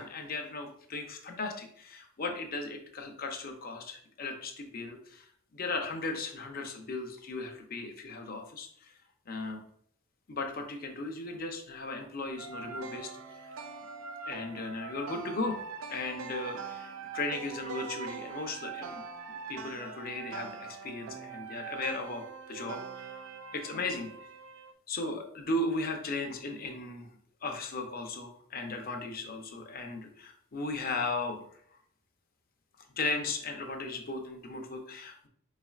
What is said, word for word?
and they are you know doing fantastic. What it does, it cu- cuts your cost, electricity bill. There are hundreds and hundreds of bills you have to pay if you have the office. Uh, but what you can do is you can just have employees, you know, remove waste, and uh, you're good to go. And uh, training is done virtually, and most of the um, people you know, today they have the experience and they are aware about the job. It's amazing. So, do we have challenges in in office work also, and advantages also, and we have challenges and advantages both in remote work.